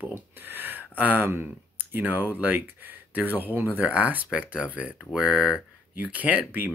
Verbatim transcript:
people. Um, you know, like, there's a whole nother aspect of it where you can't be